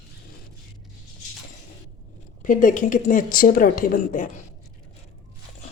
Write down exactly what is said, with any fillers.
फिर देखें कितने अच्छे पराठे बनते हैं।